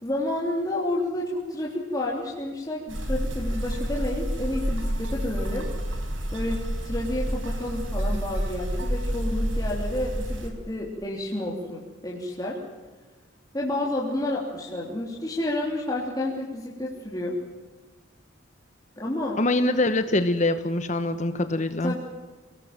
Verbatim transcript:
Zamanında orada da çok trafik varmış. Demişler ki trafikte biz baş edemeyiz. En iyisi bisiklete dönelim. Böyle trafiğe kapatalım falan bazı yerleri ve çoğunluk yerlere bisikletli erişim olsun demişler. Ve bazı adımlar atmışlar. Hiç işe yaramış, artık herkes bisiklet sürüyor. Ama, Ama yine devlet eliyle yapılmış anladığım kadarıyla. Tabii.